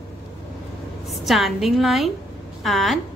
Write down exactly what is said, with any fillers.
standing line and